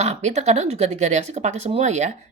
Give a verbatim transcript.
Tapi terkadang juga tiga reaksi kepakai semua ya.